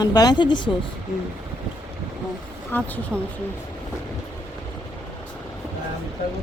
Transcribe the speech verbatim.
বানাইতে দিছোস? আচ্ছা, সমস্যা নেই।